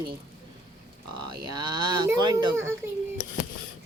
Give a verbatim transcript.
Oh, yan. Corn dog.